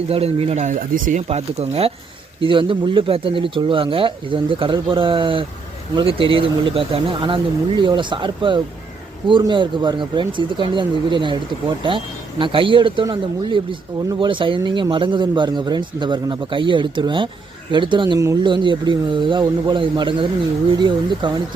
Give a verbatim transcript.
இதோட மீனோட அதிசயம் பார்த்துக்கோங்க. இது வந்து முள் பேத்தான்னு சொல்லி சொல்லுவாங்க. இது வந்து கடல் போகிற உங்களுக்கு தெரியுது முள் பேத்தான்னு. ஆனால் அந்த முள் எவ்வளோ ஷார்ப்பாக கூர்மையாக இருக்குது பாருங்கள் ஃப்ரெண்ட்ஸ். இதுக்காண்டி தான் அந்த வீடியோ நான் எடுத்து போட்டேன். நான் கையை எடுத்தோன்னு அந்த முள் எப்படி ஒன்று போல் சைனிங்க மடங்குதுன்னு பாருங்கள் ஃப்ரெண்ட்ஸ். இந்த பாருங்கள் நான் இப்போ கையை எடுத்துருவேன். எடுத்துடும் அந்த முள் வந்து எப்படி இதாக ஒன்று போல் அது மடங்குதுன்னு நீங்கள் வீடியோ வந்து கவனித்து